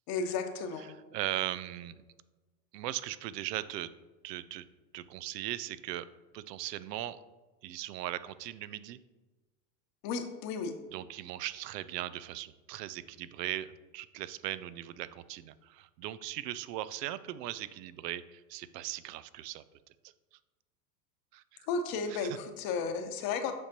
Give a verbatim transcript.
Exactement. Hem, moi, ce que je peux déjà te te te te conseiller, c'est que, potentiellement, ils sont à la cantine le midi? Oui, oui, oui. Donc ils mangent très bien, de façon très équilibrée, toute la semaine au niveau de la cantine. Donc si le soir, c'est un peu moins équilibré, c'est pas si grave que ça, peut-être. OK, bah, écoute, heu, c'est vrai qu'en